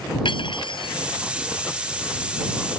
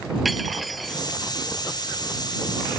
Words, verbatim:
(no speech)